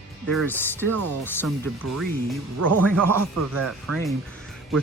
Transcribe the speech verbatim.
there is still some debris rolling off of that frame with